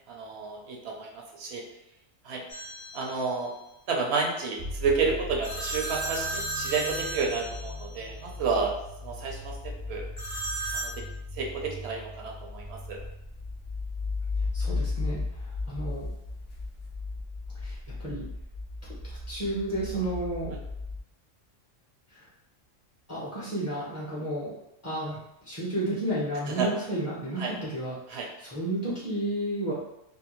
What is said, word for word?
あの、いいと思いますし、はい。あの、多分毎日続けることによって習慣化して、自然とできるようになると思うので、まずはその最初のステップ、あの、で成功できたらいいのかなと思います。そうですね。あの、やっぱり、と途中でその、あ、おかしいな、なんかもう、あ、集中できないな、めんどくさいなってなっはい。た時は、はい。そういう時は